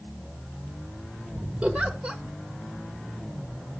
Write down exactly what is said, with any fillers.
(no speech)